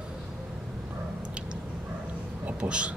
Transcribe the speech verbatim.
Όπως